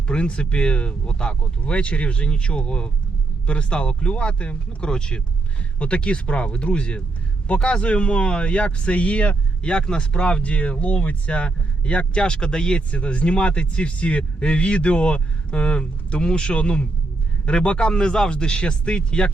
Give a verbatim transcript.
В принципі, отак от. Ввечері вже нічого перестало клювати. Ну, коротше, отакі справи, друзі. Показуємо, як все є, як насправді ловиться, як тяжко дається знімати ці всі відео, тому що, ну, рибакам не завжди щастить, як